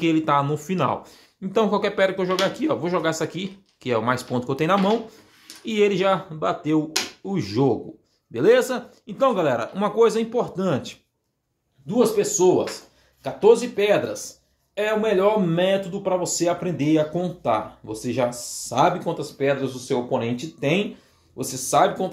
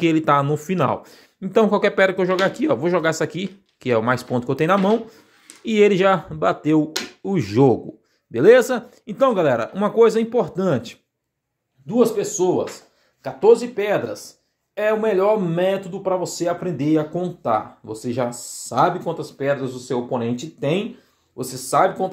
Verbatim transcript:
que ele tá no final. Então qualquer pedra que eu jogar aqui, ó, vou jogar essa aqui, que é o mais ponto que eu tenho na mão, e ele já bateu o jogo, beleza? Então galera, uma coisa importante, duas pessoas, quatorze pedras, é o melhor método para você aprender a contar. Você já sabe quantas pedras o seu oponente tem, você sabe quantas